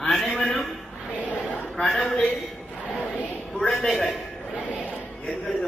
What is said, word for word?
அனைவரும் கடவுளின் குழந்தைகள்.